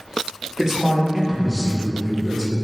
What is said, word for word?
It's my intimacy with you.